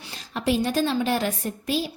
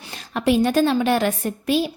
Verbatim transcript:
അപ്പോൾ ഇന്നത്തെ നമ്മുടെ റെസിപ്പി